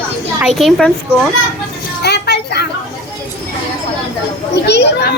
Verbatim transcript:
I came from school.